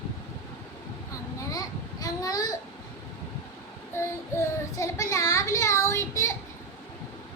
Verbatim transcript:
അങ്ങനെ ഞങ്ങൾ ചിലപ്പോൾ രാവിലെ ആയിട്ട്